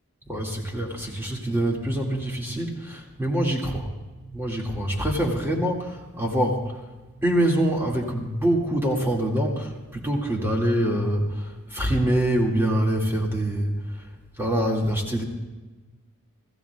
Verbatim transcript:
Ouais, c'est clair, c'est quelque chose qui devient de plus en plus difficile, mais moi j'y crois. Moi j'y crois. Je préfère vraiment avoir une maison avec beaucoup d'enfants dedans plutôt que d'aller euh, frimer ou bien aller faire des. Voilà, d'acheter